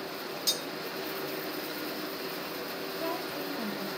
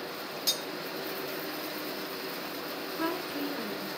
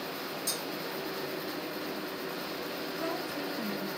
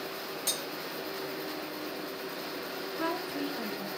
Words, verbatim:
Press three hundred.